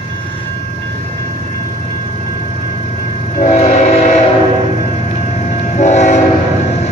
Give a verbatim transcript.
(no speech)